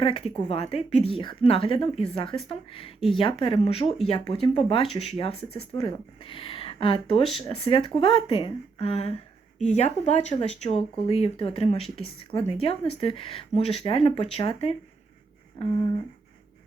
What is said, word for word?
практикувати під їх наглядом і захистом, і я переможу, і я потім побачу, що я все це створила. Тож, святкувати. І я побачила, що коли ти отримаєш якийсь складний діагноз, ти можеш реально почати